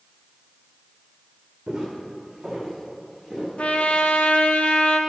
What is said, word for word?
(no speech)